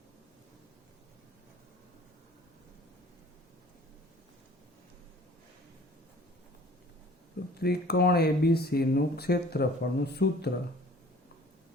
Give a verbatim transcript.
ત્રિકોણ એબીસી નું ક્ષેત્રફળનું સૂત્ર